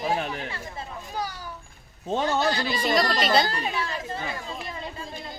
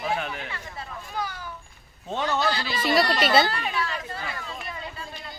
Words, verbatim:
சிங்கக்குட்டிகள்